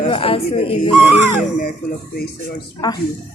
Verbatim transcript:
will also evaluate. Full of praise the Lord's with you.